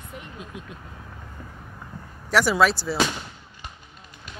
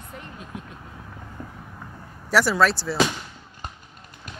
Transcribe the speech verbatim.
That's in Wrightsville.